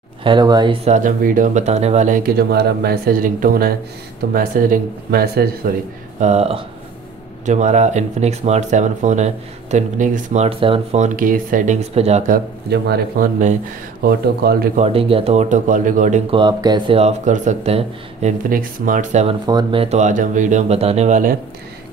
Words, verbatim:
Hello guys, आज हम video में बताने वाले हैं कि जो हमारा मैसेज रिंगटोन है तो मैसेज रिंग मैसेज सॉरी जो हमारा इन्फिनिक्स स्मार्ट सेवन फ़ोन है तो इन्फिनिक्स स्मार्ट सेवन फ़ोन की सेटिंग्स पे जाकर जो हमारे फ़ोन में ऑटो कॉल रिकॉर्डिंग है तो ऑटो कॉल रिकॉर्डिंग को आप कैसे ऑफ़ कर सकते हैं इन्फिनिक्स स्मार्ट सेवन फ़ोन में। तो आज हम वीडियो में बताने वाले हैं